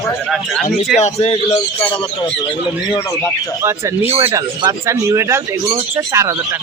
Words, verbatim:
নিচে আছে এগুলো চার হাজার টাকা, এগুলো নিউ এডাল বাচ্চা। আচ্ছা নিউ এডাল বাচ্চা, নিউ এডাল এগুলো হচ্ছে চার হাজার টাকা।